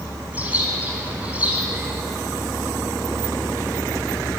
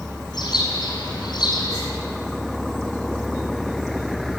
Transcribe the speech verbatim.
(no speech)